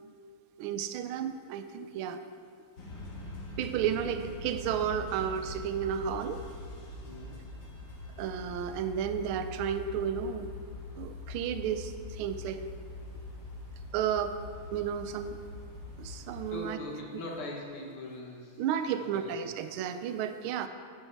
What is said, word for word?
Instagram, I think, yeah. People, you know, like kids all are sitting in a hall, uh, and then they are trying to, you know, create these things like, uh, you know, some, some, To I to think, hypnotize people. not hypnotize exactly, but yeah,